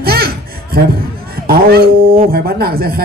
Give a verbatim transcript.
เอาไผ่บ้านหนักใช่ไหม